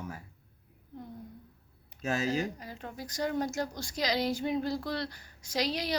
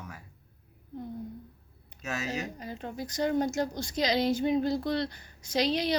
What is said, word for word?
है। क्या है ये? टॉपिक सर मतलब उसके अरेंजमेंट बिल्कुल सही है या